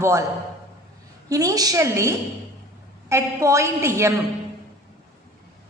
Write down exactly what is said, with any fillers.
ball. Initially, at point M,